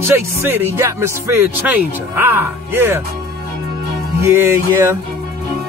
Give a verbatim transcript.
J City, atmosphere changer. Ah, yeah. Yeah, yeah.